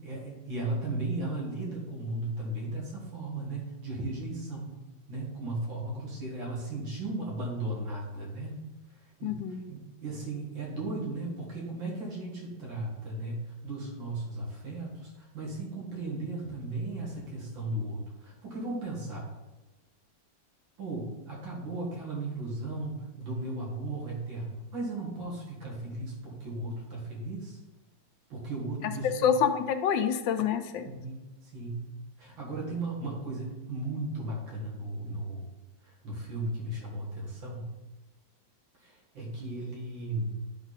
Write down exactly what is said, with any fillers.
É, e ela também, ela lida com o mundo também dessa forma, né, de rejeição, né, com uma forma grosseira. Ela sentiu abandonada, né? Uhum. E assim, é doido, né? Porque como é que a gente trata, né, dos nossos afetos, mas sem compreender também essa questão do outro? Porque vamos pensar, pô, acabou aquela minha ilusão do meu amor eterno, mas eu não posso ficar feliz porque o outro está feliz? Porque o outro... As pessoas são muito egoístas, né, Cê? Sim, sim. Agora tem uma, uma coisa muito bacana no, no, no filme que me chamou a atenção, é que ele